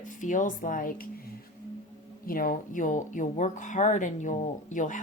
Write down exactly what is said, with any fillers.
It feels like, you know, you'll you'll work hard and you'll you'll